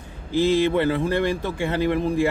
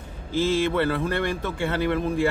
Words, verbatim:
Y bueno, es un evento que es a nivel mundial.